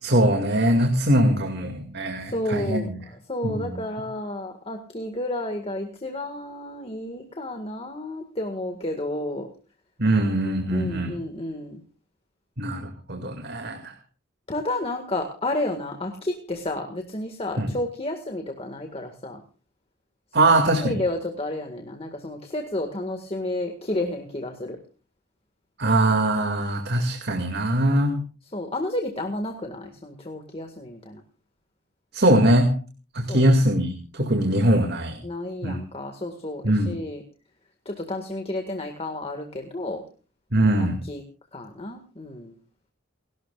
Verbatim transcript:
そうね、夏なんかもう、えー大変そう、ね。うそう、だかん。ら、秋ぐらいが一番いいかなって思うけど、うんうんうんうんうん。うん。なるほどね。ただなんか、あれよな、秋ってさ、別にさ、うん。長期休みとかないからさ、そのああ、確意味でかに。はちょっとあれやねんな。なんかその季節を楽しみきれへん気がする。ああ、確かにな。そう、あの時期ってあんまなくないその長期休みみたいな。そうね。秋そ休み、特に日本はなう、い。ないやんうん。か。そうそう。やうん。し、ちょっと楽しみきれてない感はあるけど、うん。秋かな。うん。